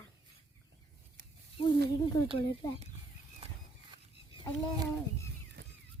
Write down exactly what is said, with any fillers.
อุ้ยมีกิ้งกือตัวเล็กแหละไปเลย